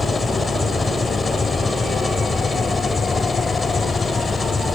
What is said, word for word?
(no speech)